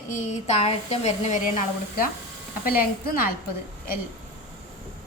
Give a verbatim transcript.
ഈ താഴറ്റം വരുന്ന വരെയാണ് അളവ് എടുക്കുക. അപ്പോൾ ലെങ്ത്ത് നാൽപ്പത് എൽ.